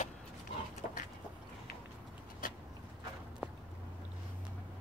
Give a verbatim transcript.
(no speech)